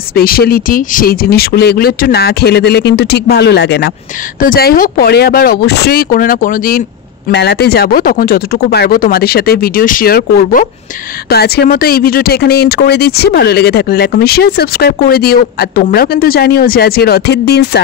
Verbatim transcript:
Speciality সেই জিনিসগুলো এগুলো একটু না খেলে দিলে কিন্তু ঠিক ভালো লাগে না। তো যাই হোক, পরে আবার অবশ্যই কোনো না কোনো দিন মেলাতে যাব, তখন যতটুকু পারবো তোমাদের সাথে ভিডিও শেয়ার করব। তো আজকের মতো এই ভিডিওটা এখানে এন্ড করে দিচ্ছি। ভালো লেগে থাকলে লাইক কমেন্ট শেয়ার সাবস্ক্রাইব করে দিও। আর তোমরাও কিন্তু জানিও যে আজকে রথের দিন